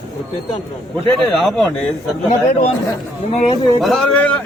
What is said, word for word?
ఆపండి పదహారు వేల